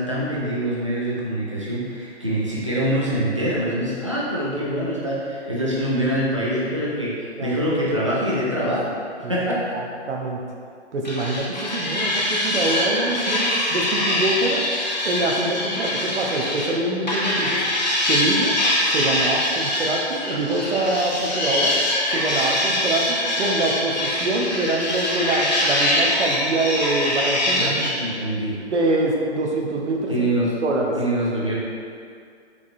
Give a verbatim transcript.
tan pendiente los medios de comunicación que ni siquiera uno se entera. A veces dice: "Ah, pero qué bueno, está está haciendo un bien al país". Espera que déjalo que trabaje y dé trabajo. Exactamente. Pues imagínate este señor, esa procuradora de la nación destituyó que en la hacienda contrato. ¿Qué pasa? Después salieron muchas noticias que el hijo se ganaba contratos, el hijo de esta procuradora se ganaba contratos con la oposición, que eran los de la, la misma alcaldía de Barranquilla, de doscientos mil, trescientos dólares.